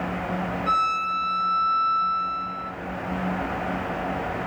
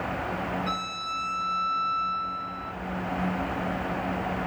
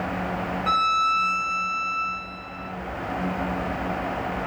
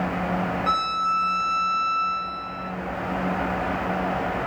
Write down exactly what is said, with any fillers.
(no speech)